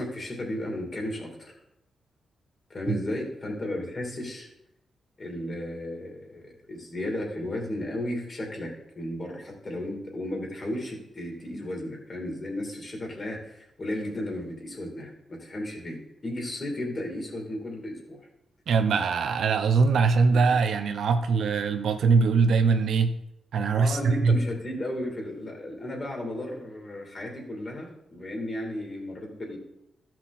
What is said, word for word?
في الشتاء بيبقى منكمش اكتر، فاهم ازاي؟ فانت ما بتحسش ال- الزياده في الوزن قوي في شكلك من بره، حتى لو انت وما بتحاولش ت- تقيس وزنك، فاهم ازاي؟ الناس في الشتاء تلاقيها قليل جدا لما بتقيس وزنها، ما تفهمش ليه. يجي الصيف يبدا يقيس وزنه كل اسبوع. يعني ما انا اظن عشان ده يعني العقل الباطني بيقول دايما ايه، انا هروح اه ان انت مش الساحل. هتزيد قوي في ال- لا، انا بقى على مدار حياتي كلها، بما اني يعني مريت